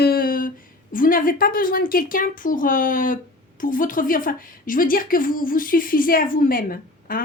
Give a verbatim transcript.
Euh, vous n'avez pas besoin de quelqu'un pour, euh, pour votre vie. Enfin, je veux dire que vous vous suffisez à vous-même.